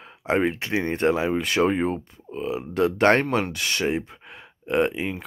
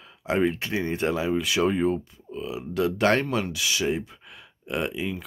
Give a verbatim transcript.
I will clean it and I will show you uh, the diamond shape uh, in